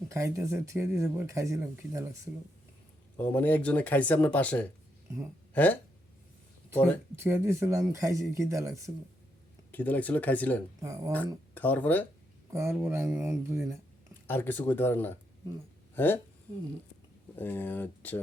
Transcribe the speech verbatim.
খাইতেছে থিয়ে দিয়েছে পরে খাইছিলাম, খিদা লাগছিল। ও মানে একজনে খাইছে আপনার পাশে? হ্যাঁ, পরে থিয়ে দিয়েছিল, আমি খাইছি, খিদা লাগছিল। খিদা লাগছিল, খাইছিলেন? খাওয়ার পরে? খাওয়ার পরে আমি বুঝি না, আর কিছু কইতে পারেন না? হ্যাঁ, আচ্ছা।